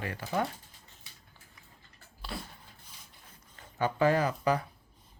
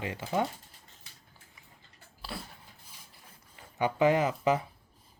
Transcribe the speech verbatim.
여기다가 아빠야 아빠